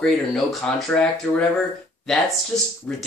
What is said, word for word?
great or no contract or whatever, that's just ridiculous.